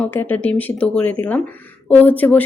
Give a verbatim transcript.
ওকে একটা ডিম সিদ্ধ করে দিলাম। ও হচ্ছে বসে